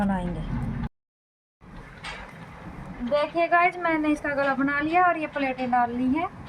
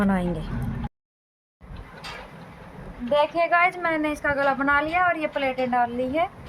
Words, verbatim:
बनाएंगे। देखिए गाइस मैंने इसका गला बना लिया और ये प्लेटें डाल ली है।